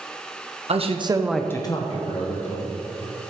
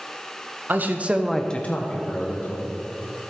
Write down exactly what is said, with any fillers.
'I should so like to talk to her.'